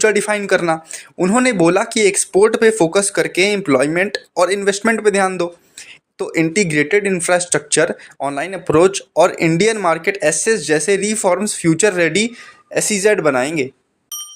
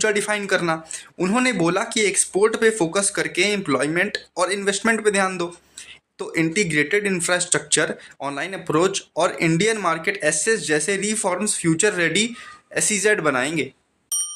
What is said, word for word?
Define करना। उन्होंने बोला कि एक्सपोर्ट पे फोकस करके एम्प्लॉयमेंट और इन्वेस्टमेंट पे ध्यान दो। तो इंटीग्रेटेड इंफ्रास्ट्रक्चर, ऑनलाइन अप्रोच और इंडियन मार्केट एक्सेस जैसे reforms future ready S E Z बनाएंगे।